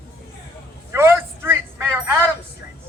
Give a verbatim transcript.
Your streets, Mayor Adams Street,